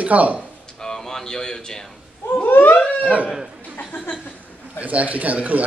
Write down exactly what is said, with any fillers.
What's it called? Uh, I'm on Yo-Yo Jam. Oh. It's actually kind of cool.